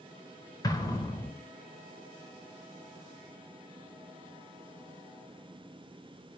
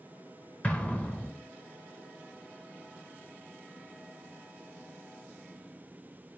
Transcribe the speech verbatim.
(no speech)